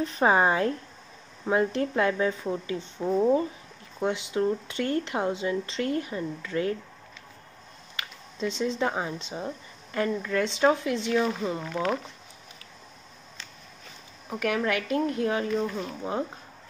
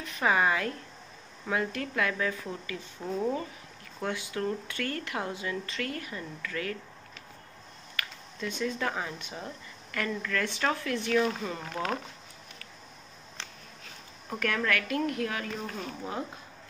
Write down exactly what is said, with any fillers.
five multiplied by forty-four equals to three thousand three hundred. This is the answer, and rest of is your homework. Okay, I'm writing here your homework.